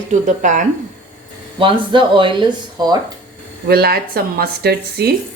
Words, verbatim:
to the pan. Once the oil is hot, we'll add some mustard seed